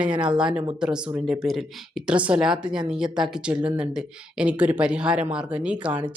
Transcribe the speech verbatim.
ഞാൻ അള്ളാഹിൻ്റെ മുത്ത് റസൂലിൻ്റെ പേരിൽ ഇത്ര സ്വലാത്ത് ഞാൻ നിയ്യത്താക്കി ചൊല്ലുന്നുണ്ട്, എനിക്കൊരു പരിഹാര മാർഗ്ഗം നീ കാണിച്ചു